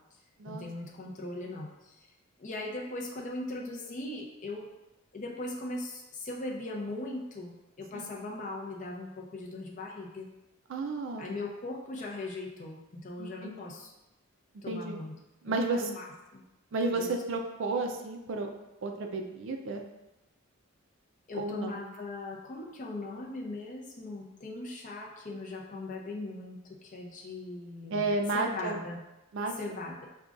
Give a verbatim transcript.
Não tenho muito controle, não. E aí depois, quando eu introduzi, eu depois começou, se eu bebia muito, eu passava mal, me dava um pouco de dor de barriga. Ah. Aí meu corpo já rejeitou, então eu já não posso tomar Entendi. muito. Mas Muito você, máximo. mas você trocou assim por o- outra bebida Eu ou não? tomava, como que é o nome mesmo? Tem um chá que no Japão bebem muito, que é de É matcha, cevada. matcha. Cevada.